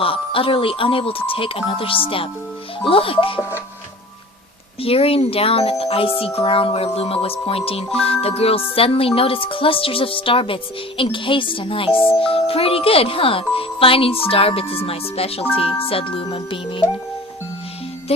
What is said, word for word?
utterly unable to take another step. Look! Peering down at the icy ground where Luma was pointing, the girl suddenly noticed clusters of starbits encased in ice. Pretty good, huh? Finding starbits is my specialty, said Luma, beaming.